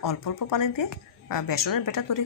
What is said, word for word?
অল্প অল্প পানি দিয়ে বেসনের ব্যাটার তৈরি